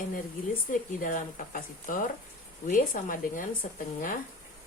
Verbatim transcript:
energi listrik di dalam kapasitor W sama dengan setengah